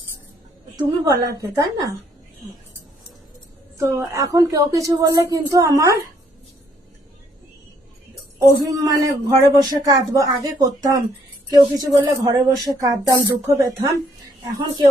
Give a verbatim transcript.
তুমি বলার কে, তাই না? তো এখন কেউ কিছু বললে কিন্তু আমার অভিমানে ঘরে বসে কাঁদবো। আগে করতাম, কেউ কিছু বললে ঘরে বসে কাঁদতাম, দুঃখ পেতাম। এখন কেউ